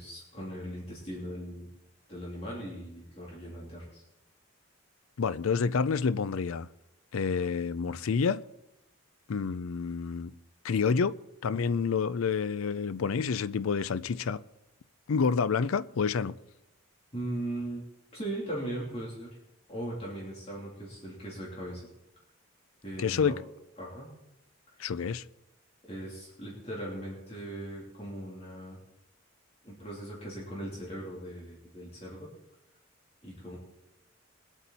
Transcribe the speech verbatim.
pues, con el intestino del, del animal y lo rellenan de arroz. Vale, entonces de carnes le pondría eh, morcilla, mm, criollo, también lo, le, le ponéis ese tipo de salchicha gorda blanca, o esa no. Mm, sí, también puede ser. O también está uno que es el queso de cabeza. Que ¿Queso de... no, ajá. ¿Eso qué es? Es literalmente como una, un proceso que hacen con el cerebro de- del cerdo y como